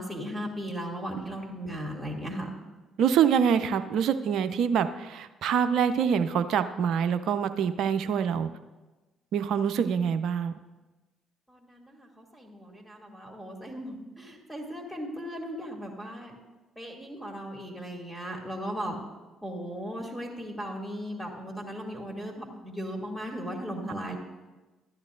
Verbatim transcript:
สี่ห้า ปีแล้วระหว่างที่เราทำงาน อะไรอย่างเงี้ยค่ะ รู้สึกยังไงครับ รู้สึกยังไงที่แบบภาพแรกที่เห็นเขาจับไม้แล้วก็มาตีแป้งช่วยเรา มีความรู้สึกยังไงบ้าง? ตอนนั้นน่ะค่ะ เขาใส่หมวกด้วยนะแบบว่า โอ้โฮ ใส่หมวก ใส่เสื้อกันเปื้อน ทุกอย่างแบบว่าเป๊ะยิ่งกว่าเราอีก อะไรอย่างเงี้ย แล้วก็แบบ โอ้โฮ ช่วยตีเบานี่แบบ โอ้โฮ ตอนนั้นเรามีออร์เดอร์แบบเยอะมาก ๆ ถือว่าถล่มทลาย